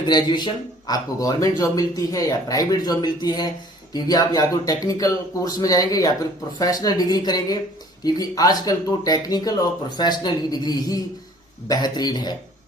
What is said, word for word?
Graduation आपको government job मिलती है या प्राइवेट जॉब मिलती है, क्योंकि आप या तो टेक्निकल कोर्स में जाएंगे या फिर प्रोफेशनल डिग्री करेंगे, क्योंकि आजकल तो टेक्निकल और प्रोफेशनल की डिग्री ही बेहतरीन है।